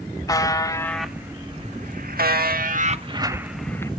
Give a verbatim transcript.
(no speech)